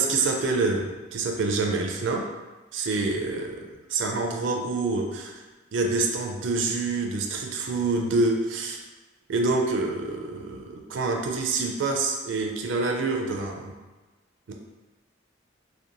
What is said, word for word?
qui s'appelle qui s'appelle Jam' el-Fna. C'est euh, c'est un endroit où il y a des stands de jus, de street food, de... et donc euh, quand un touriste il passe et qu'il a l'allure d'un